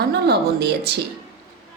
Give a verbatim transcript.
লবণ দিয়েছি।